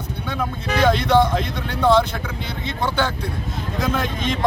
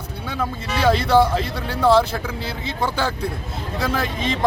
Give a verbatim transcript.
ಇನ್ನು ನಮ್ಗೆ ಇಲ್ಲಿ ಐದು ಐದರಿಂದ ಆರು ಶೆಟ್ರ್ ನೀರಿಗೆ ಕೊರತೆ ಆಗ್ತಿದೆ. ಇದನ್ನು ಈ